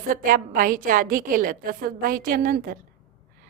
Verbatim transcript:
जसं त्या बाईच्या आधी केलं तसंच बाईच्या नंतर